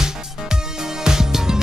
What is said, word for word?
(no speech)